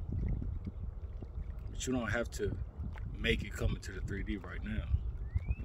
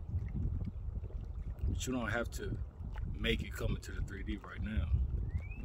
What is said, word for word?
But you don't have to make it come into the three D right now.